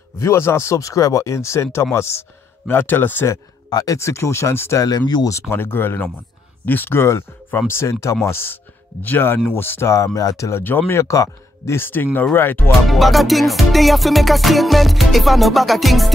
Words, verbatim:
Viewers and subscribers in Saint Thomas, may I tell us say a execution style them use upon the girl, you know, man. This girl from Saint Thomas, John No Star, may I tell her, Jamaica, this thing no right. Bag of things, they have to make a statement. If I know bag of things.